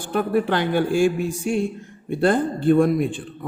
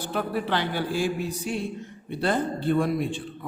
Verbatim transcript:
of the triangle A B C with the given measure.